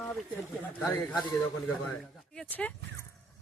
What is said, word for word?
ঠিক আছে।